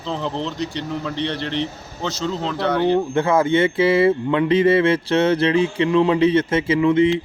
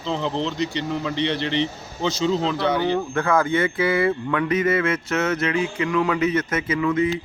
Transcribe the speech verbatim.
ਤੋਂ ਹਬੋਰ ਦੀ ਕਿੰਨੂ ਮੰਡੀ ਹੈ ਜਿਹੜੀ ਉਹ ਸ਼ੁਰੂ ਹੋਣ ਜਾ ਰਹੀ ਹੈ। ਦਿਖਾ ਦਈਏ ਕਿ ਮੰਡੀ ਦੇ ਵਿੱਚ ਜਿਹੜੀ ਕਿੰਨੂ ਮੰਡੀ, ਜਿੱਥੇ ਕਿੰਨੂ ਦੀ